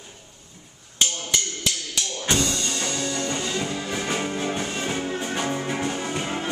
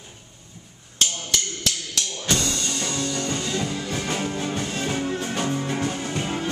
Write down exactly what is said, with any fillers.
(no speech)